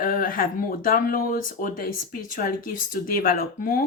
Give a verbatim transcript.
uh, have more downloads or their spiritual gifts to develop more.